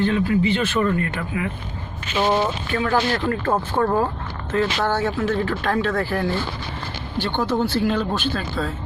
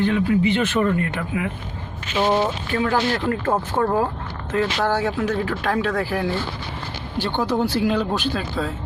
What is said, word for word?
এই জন্য আপনি বিজয় সরণি এটা আপনার। তো ক্যামেরাটা আমি এখন একটু অফ করব, তো তার আগে আপনাদেরকে একটু টাইমটা দেখায় নিই যে কতক্ষণ সিগন্যালে বসে থাকতে হয়।